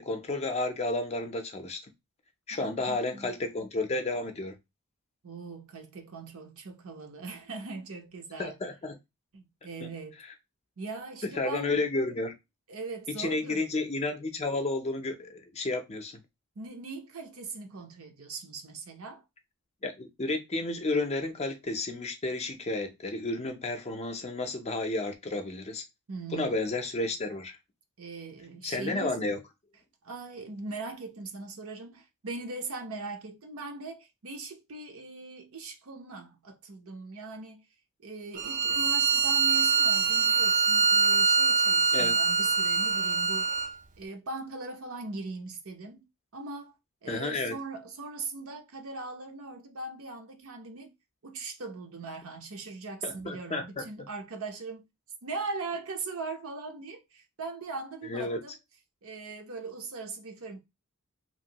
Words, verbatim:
kontrol ve Ar-Ge alanlarında çalıştım. Şu anda halen kalite kontrolde devam ediyorum. Oo, kalite kontrol çok havalı. Çok güzel. Evet. Ya işte Dışarıdan bak, öyle görünüyor. evet, İçine zordur. girince inan hiç havalı olduğunu gö- şey yapmıyorsun. Ne- neyin kalitesini kontrol ediyorsunuz mesela? Ya, ürettiğimiz ürünlerin kalitesi, müşteri şikayetleri, ürünün performansını nasıl daha iyi arttırabiliriz? Buna Hmm. benzer süreçler var. Ee, Sende ne var ne şeyiniz yok? Ay, merak ettim, sana sorarım. Beni de sen merak ettin. Ben de değişik bir e, iş koluna atıldım. Yani e, ilk üniversiteden mezun oldum, biliyorsun. E, şeye çalıştım Evet. ben bir süre, ne bileyim, bu e, bankalara falan gireyim istedim. Ama Aha, e, evet. sonra sonrasında kader ağlarını ördü. Ben bir anda kendimi uçuşta buldum Erhan. Şaşıracaksın, biliyorum. Bütün arkadaşlarım ne alakası var falan diye. Ben bir anda bir baktım, Evet. e, böyle uluslararası bir firm,